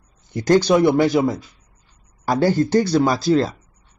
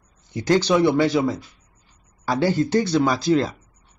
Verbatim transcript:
He takes all your measurements, and then he takes the material